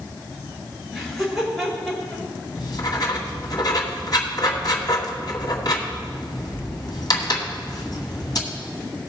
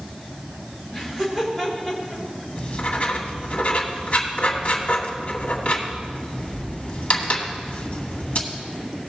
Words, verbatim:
(no speech)